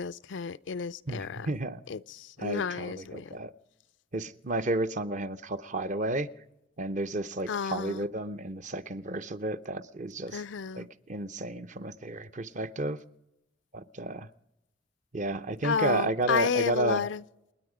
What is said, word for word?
was kind of in his era. Yeah, It's I totally nice, get man. that. His my favorite song by him is called Hideaway, and there's this like Oh, polyrhythm in the second verse of it that is just uh-huh. like insane from a theory perspective. But uh, yeah, I think uh, I Oh, I gotta I have a gotta lot of.